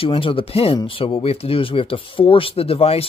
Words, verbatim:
to enter the pin. So what we have to do is we have to force the device